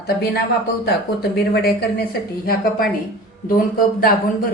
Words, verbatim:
आता बिना वाफवता कोथिंबीर वड्या करण्यासाठी ह्या कपाने दोन कप दाबून भरून